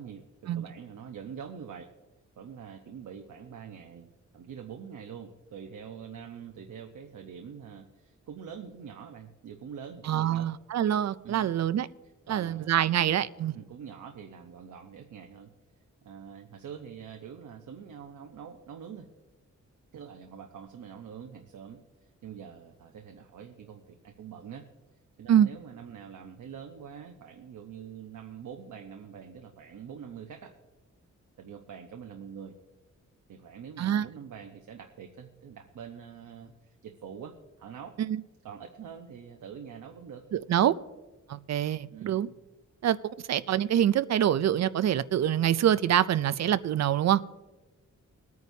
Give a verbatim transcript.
nghiệp về cơ Ừm. bản là nó vẫn giống như vậy, vẫn là chuẩn bị khoảng ba ngày, thậm chí là bốn ngày luôn, tùy theo năm, tùy theo cái thời điểm là cúng lớn, cúng nhỏ bạn, vừa cúng lớn thì À, ăn nhiều hơn. khá là lơ khá là Ừm, lớn đấy, khá còn, là à, dài ngày đấy, ừm. ừm, cúng nhỏ thì làm gọn gọn thì ít ngày hơn. À, hồi xưa thì, à, chủ yếu là xúm nhau nấu nấu nấu nướng thôi, tức là dòng họ bà con xúm lại nấu nướng, hàng xóm, nhưng giờ thời thế thay đổi, kiểu, công việc ai cũng bận á, cho nên Ừm. nếu mà năm nào làm thấy lớn quá, khoảng ví dụ như năm bốn bàn, năm bàn, tức là khoảng bốn năm mươi khách á, tại vì một bàn chỗ mình là mười người, thì khoảng nếu mà À. bốn năm bàn thì sẽ đặt tiệc thôi, tức là đặt bên, ơ, dịch vụ á, họ nấu, Ừm. còn ít hơn thì tự ở nhà nấu cũng được. Tự nấu, ô kê, cũng Ừm. đúng. Tức là cũng sẽ có những cái hình thức thay đổi, ví dụ như có thể là tự ngày xưa thì đa phần là sẽ là tự nấu, đúng không?